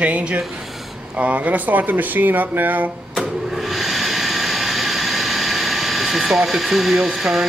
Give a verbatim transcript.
change it. Uh, I'm going to start the machine up now. This will start the two wheels turning.